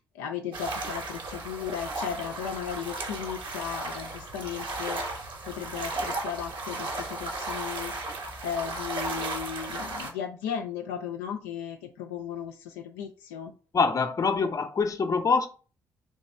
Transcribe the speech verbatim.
avete già tutte le attrezzature eccetera, però magari per chi inizia giustamente potrebbero essere più adatte per queste situazioni eh, di, di aziende proprio, no? che, che propongono questo servizio. Guarda, proprio a questo proposito